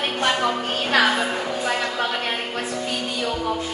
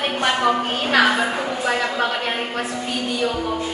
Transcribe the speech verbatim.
Nikmat kopi. Nah, berhubung banyak banget yang request video kopi.